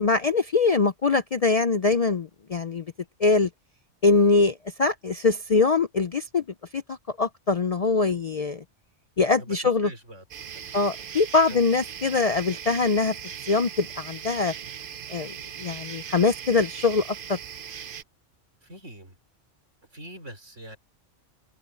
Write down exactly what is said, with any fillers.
مع إن في مقولة كده يعني دايمًا يعني بتتقال، إن ساع في الصيام الجسم بيبقى فيه طاقة أكتر إن هو ي أنا ما يأدّي شغله. شُفتهاش بقى دي، آه، في بعض الناس كده قابلتها إنها في الصيام تبقى عندها آآ، يعني حماس كده للشغل أكتر. في في بس يعني